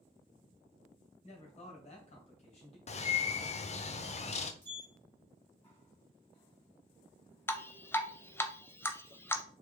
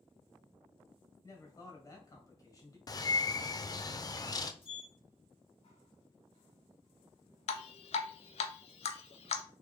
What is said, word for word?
Never thought of that complication, did you?